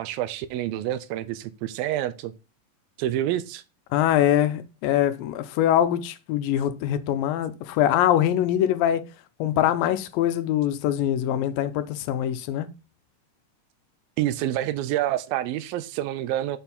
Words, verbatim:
Achou a China em duzentos e quarenta e cinco por cento. Você viu isso? Ah, é, é, foi algo tipo de ro- retomada. Foi, ah, o Reino Unido ele vai comprar mais coisa dos Estados Unidos, vai aumentar a importação, é isso, né? Isso, ele vai reduzir as tarifas, se eu não me engano,